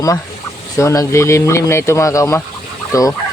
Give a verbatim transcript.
Ma. So naglilimlim na ito mga kauma. So